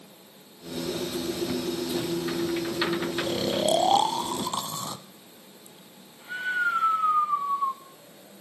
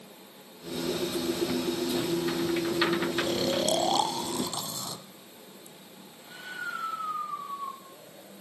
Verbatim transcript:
(no speech)